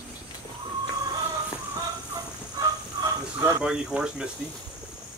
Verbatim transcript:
This is our buggy horse, Misty.